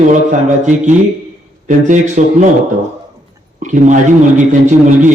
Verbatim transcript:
ओळख सांगायची की त्यांचं एक स्वप्न होतं की माझी मुलगी त्यांची मुलगी